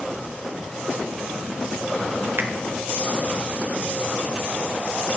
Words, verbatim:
(no speech)